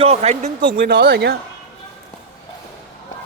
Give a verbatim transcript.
cho Khánh đứng cùng với nó rồi nhá.